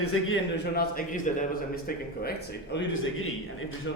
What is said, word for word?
Disagree and the journals agree that there was a mistake and corrects it, or you disagree, and if the journal